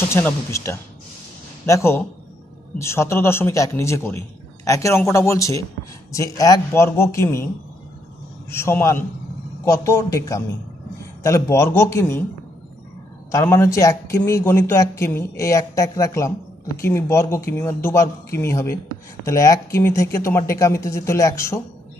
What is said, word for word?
ছিয়ানব্বই পৃষ্ঠা। দেখো সতেরো দশমিক এক নিজে করি। একের অঙ্কটা বলছে যে এক বর্গ কিমি সমান কত ডেকামি। তাহলে বর্গ কিমি তার মানে হচ্ছে এক কিমি গণিত এক কিমি, এই একটা এক রাখলাম, কিমি বর্গ কিমি মানে দুবার কিমি হবে। তাহলে এক কিমি থেকে তোমার ডেকামিতে যেতে হলে একশো,